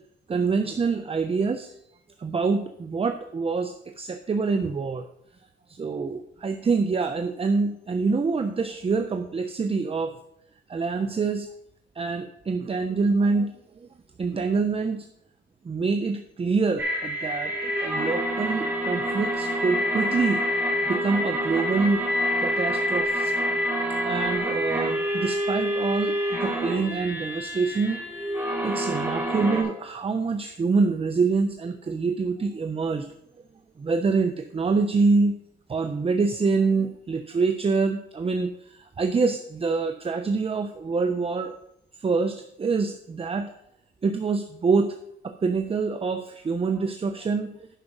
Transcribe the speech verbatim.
conventional ideas about what was acceptable in war. So I think, yeah, and and and you know what, the sheer complexity of alliances and entanglement entanglements made it clear that local conflicts could quickly become a global catastrophe. And uh, despite all the pain and devastation, it's remarkable how much human resilience and creativity emerged, whether in technology or medicine, literature. I mean, I guess the tragedy of World War First is that it was both a pinnacle of human destruction